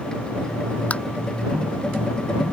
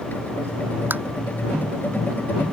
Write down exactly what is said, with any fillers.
(no speech)